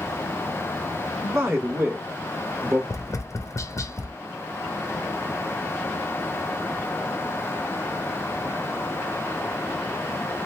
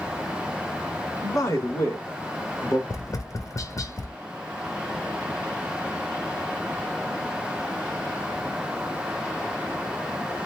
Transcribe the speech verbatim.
By the way, Bob.